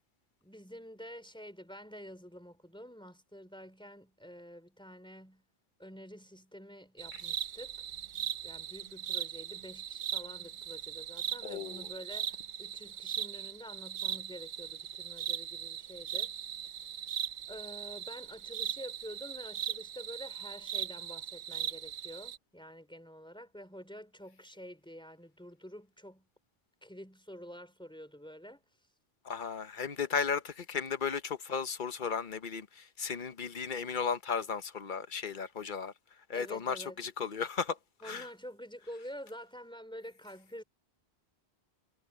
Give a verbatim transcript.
Bizim de şeydi, ben de yazılım okudum. Master'dayken e, bir tane öneri sistemi yapmıştık. Yani büyük bir projeydi. Beş kişi falandık projede zaten ve bunu Oo. böyle üç yüz kişinin önünde anlatmamız gerekiyordu. Bitirme ödevi gibi bir şeydi. Ee, ben açılışı yapıyordum ve açılışta böyle her şeyden bahsetmen gerekiyor. Yani genel olarak ve hoca çok şeydi, yani durdurup çok kilit sorular soruyordu böyle. Aha, hem detaylara takık hem de böyle çok fazla soru soran ne bileyim senin bildiğine emin olan tarzdan sorular şeyler hocalar. Evet Evet, onlar çok evet. gıcık oluyor. Onlar çok gıcık oluyor. Zaten ben böyle kalp krizi